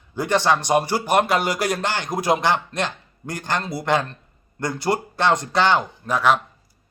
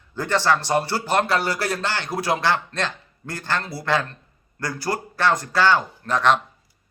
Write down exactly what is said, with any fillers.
หรือจะสั่งสองชุดพร้อมกันเลยก็ยังได้คุณผู้ชมครับเนี่ยมีทั้งหมูแผ่นหนึ่งชุดเก้าสิบเก้านะครับ